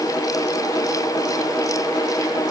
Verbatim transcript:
(no speech)